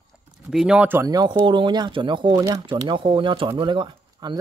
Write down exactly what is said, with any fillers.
Vì nho chuẩn nho khô luôn nhá, chuẩn nho khô nhá, chuẩn nho khô, nho chuẩn luôn đấy các bạn.